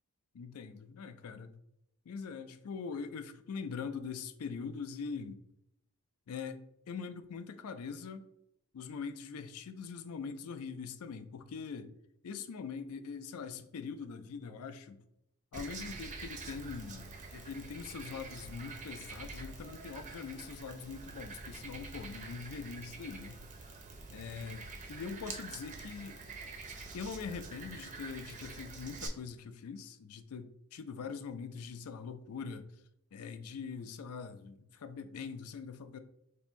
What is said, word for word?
Entendo. É, cara. Pois é, tipo, eu, eu fico lembrando desses períodos e é, eu me lembro com muita clareza os momentos divertidos e os momentos horríveis também, porque esse momento, eh, eh, sei lá, esse período da vida, eu acho, ao mesmo tempo que ele tem, ele tem os seus lados muito pesados, ele também tem, obviamente, seus lados muito bons, porque senão, pô, ninguém viveria isso daí, né? E eu posso dizer que eu não me arrependo de ter, de ter feito muita coisa que eu fiz, de ter tido vários momentos de, sei lá, loucura, é, de, sei lá, ficar bebendo, saindo da faculdade.